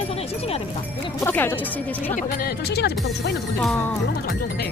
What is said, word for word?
에서는 싱싱해야 됩니다. 어떻게 알죠? 싱싱하게 보면은 좀 싱싱하지 못하고 죽어있는 부분들이 있어요. 이런 건 좀 안 좋은 건데